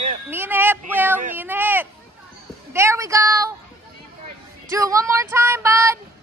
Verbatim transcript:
Knee in the hip, Will. Knee in the hip. There we go. Do it one more time, bud.